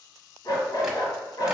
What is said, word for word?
(no speech)